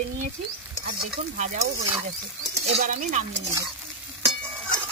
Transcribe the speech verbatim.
নিয়েছি আর দেখুন ভাজাও হয়ে গেছে। এবার আমি নামিয়ে নেব।